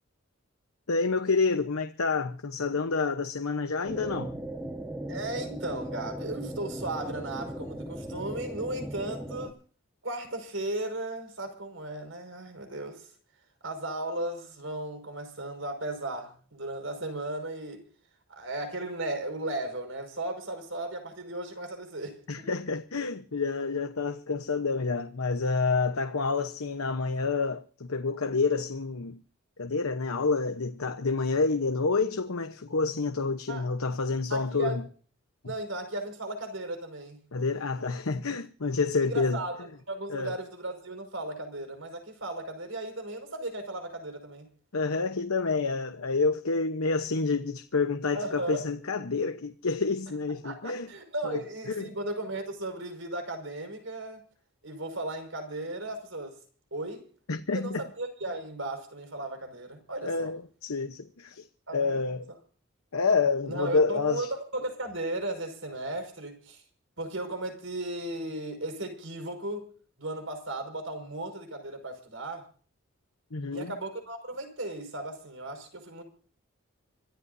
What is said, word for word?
E aí, meu querido, como é que tá? Cansadão da, da semana já? Ainda não. É, então, Gabi, eu estou suave na nave como de costume, no entanto, quarta-feira, sabe como é, né? Ai, meu Deus. As aulas vão começando a pesar durante a semana e é aquele ne- o level, né? Sobe, sobe, sobe e a partir de hoje começa a descer. Já, já tá cansadão já. Mas ah, tá com aula assim na manhã. Tu pegou cadeira assim, cadeira, né? Aula de, ta- de manhã e de noite? Ou como é que ficou assim a tua rotina? Ou Ah, tá fazendo só um aqui turno? a... Não, então, aqui a gente fala cadeira também. Cadeira? Ah, tá. Não tinha certeza. Engraçado, em alguns É. lugares do Brasil não fala cadeira, mas aqui fala cadeira, e aí também eu não sabia que aí falava cadeira também. Aham, aqui também. é. Aí eu fiquei meio assim de, de te perguntar e tu ficar Aham. pensando, cadeira, que que é isso, né? Enfim. Não, e, e sim, quando eu comento sobre vida acadêmica e vou falar em cadeira, as pessoas, oi? Eu não sabia que aí embaixo também falava cadeira. Olha É, só. sim, sim. Tá vendo? É, Só- é, Não, eu muda, tô com, eu tô com poucas cadeiras esse semestre, porque eu cometi esse equívoco do ano passado, botar um monte de cadeira para estudar, e uhum. acabou que eu não aproveitei, sabe assim? Eu acho que eu fui muito.